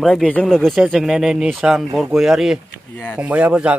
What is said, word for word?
ओमफ्राय बेजों लोगोसे जोंनिनो निसान बरगयारि फंबायाबो जागोन।